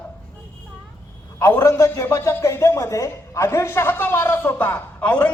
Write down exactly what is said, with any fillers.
औरंगजेबाच्या कैदेमध्ये आदिलशहाचा वारस होता. औरंग